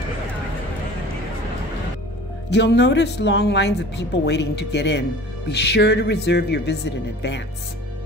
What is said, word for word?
You'll notice long lines of people waiting to get in. Be sure to reserve your visit in advance.